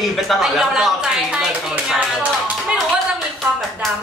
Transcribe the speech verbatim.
เป็นตลอดแล้วก็เลยกำลังใจเลยไม่รู้ว่าจะมีความแบบดราม่า